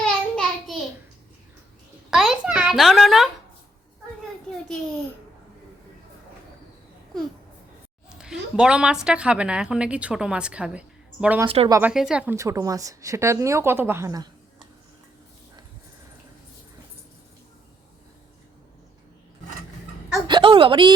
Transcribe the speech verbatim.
No, no, no. বড় মাছটা খাবে না, এখন নাকি ছোট মাছ খাবে। বড় মাছটা ওর বাবা খেয়েছে, এখন ছোট মাছ, সেটা নিয়েও কত বাহানা। ওর বাবারই